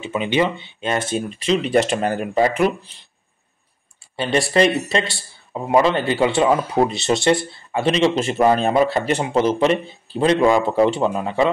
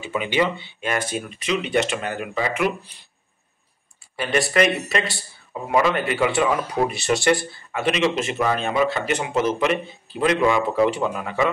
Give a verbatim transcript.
टिप्पणी दियो या through disaster management part through then describe effects of modern agriculture on food resources आधुनिक कृषि प्रणाली आमर खाद्य संपद ऊपर किभली प्रभाव पकाउछि वर्णना कर।